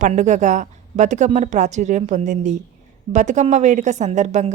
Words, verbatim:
పండుగగా బతుకమ్మను ప్రాచుర్యం పొందింది. బతుకమ్మ వేడుక సందర్భంగా